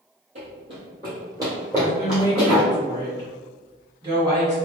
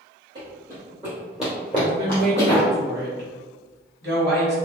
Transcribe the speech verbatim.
I've been waiting for it. Go white.